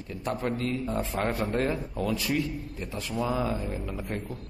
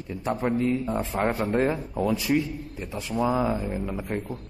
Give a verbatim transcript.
Ke tapany faratra ndray ao Antsoy de Tasoma nanakay koa.